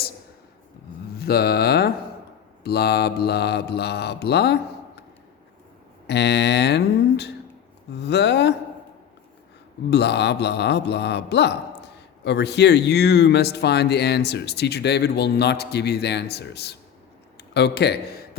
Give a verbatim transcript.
the blah, blah, blah, blah, and the blah, blah, blah, blah. Over here, you must find the answers. Teacher David will not give you the answers. Okay.